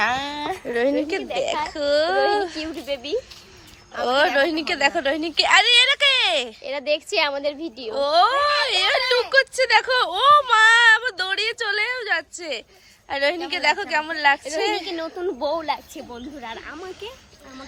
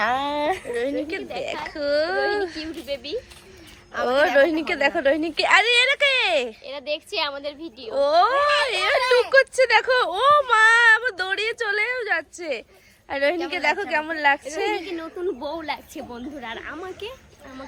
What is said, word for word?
রোহিণীকে দেখো, cute baby. ও রোহিণীকে দেখো, রোহিণীকে। আরে এরা কে? এরা দেখছে আমাদের ভিডিও। ও এরা লুক করছে, দেখো। ও মা, আবার দৌড়িয়ে চলেও যাচ্ছে। আর রোহিণীকে দেখো কেমন লাগছে। রোহিণীকে নতুন বউ লাগছে বন্ধুরা। আর আমাকে